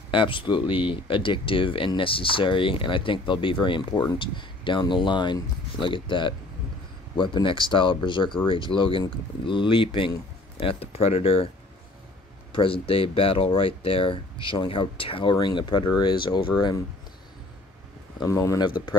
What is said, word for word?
absolutely addictive and necessary, and I think they'll be very important down the line. Look at that. Weapon X style Berserker Rage Logan leaping at the Predator. Present day battle right there, showing how towering the Predator is over him. A moment of the Predator.